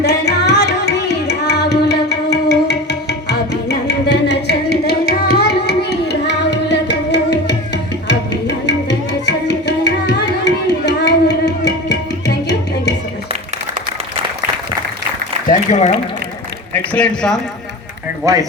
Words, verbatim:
చందనాలు మీరావులకు Abhinandana చందనాలు మీరావులకు Abhinandana చందనాలు మీరావులకు. Thank you thank you so much. Thank you madam. Excellent song and voice.